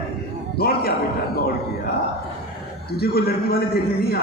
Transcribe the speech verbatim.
दौड़ क्या बेटा, दौड़ के आ, तुझे कोई लड़की वाले देखने नहीं आ